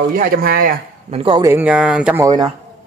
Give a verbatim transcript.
với hai trăm hai mươi à. Mình có ổ điện một trăm mười nè.